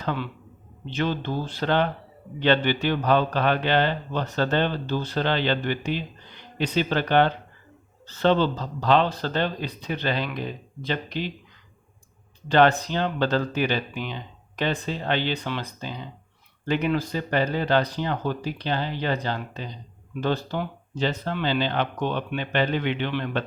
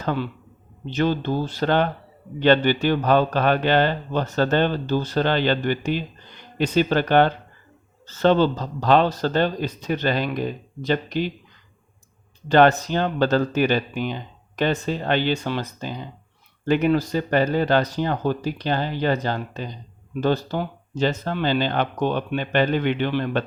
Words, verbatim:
प्रथम जो दूसरा या द्वितीय भाव कहा गया है वह सदैव दूसरा या द्वितीय, इसी प्रकार सब भाव सदैव स्थिर रहेंगे जबकि राशियां बदलती रहती हैं। कैसे, आइए समझते हैं। लेकिन उससे पहले राशियां होती क्या हैं यह जानते हैं। दोस्तों, जैसा मैंने आपको अपने पहले वीडियो में बताया